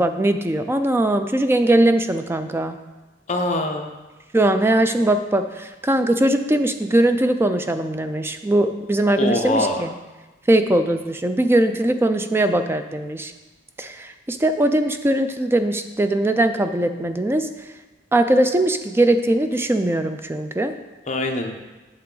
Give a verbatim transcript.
Bak ne diyor? Anam çocuk engellemiş onu kanka. Aa. Şu an he şimdi bak bak. Kanka çocuk demiş ki görüntülü konuşalım demiş. Bu bizim arkadaş demiş ki Oha. fake olduğunu düşünüyorum. Bir görüntülü konuşmaya bakar demiş. İşte o demiş görüntülü demiş dedim neden kabul etmediniz? Arkadaş demiş ki gerektiğini düşünmüyorum çünkü. Aynen.